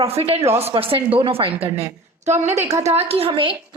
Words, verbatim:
Profit and loss percent दोनों find करने हैं। तो हमने देखा था कि हमें